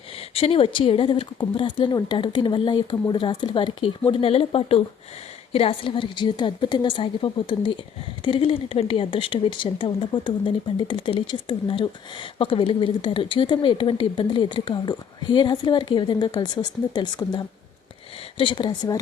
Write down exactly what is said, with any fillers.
శని వచ్చి ఏడాది వరకు కుంభరాశిలోనే ఉంటాడు. దీనివల్ల ఈ యొక్క మూడు రాశుల వారికి మూడు నెలల పాటు ఈ రాశుల వారికి జీవితం అద్భుతంగా సాగిపోబోతుంది. తిరిగిలేనటువంటి అదృష్టం వీరి చెంత ఉండబోతుందని పండితులు తెలియజేస్తూ ఉన్నారు. ఒక వెలుగు వెలుగుతారు. జీవితంలో ఎటువంటి ఇబ్బందులు ఎదురు కావడు. ఏ రాశుల వారికి ఏ విధంగా కలిసి వస్తుందో తెలుసుకుందాం. వృషభ రాశి వారు